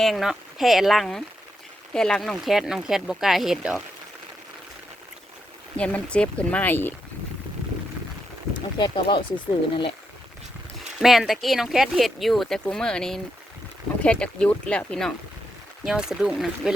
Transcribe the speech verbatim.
แห้งเนาะแท่ลังแท่ลังน้องแคทน้องแคทบ่กล้าเฮ็ดดอกยันมันเจ็บขึ้นมาอีกน้องแคทก็เว้าซื่อๆนั่นแหละแม่นตะกี้น้องแคทเฮ็ดอยู่แต่กูมื้อนี้น้องแคทจักหยุดแล้วพี่น้องย่อสะดุ้งนะ